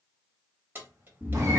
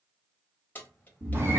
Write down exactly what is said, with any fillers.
(no speech)